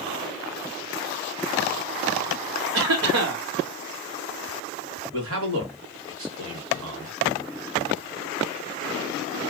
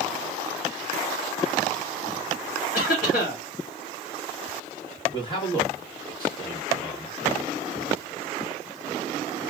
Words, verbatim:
We'll have a look, explained Tom.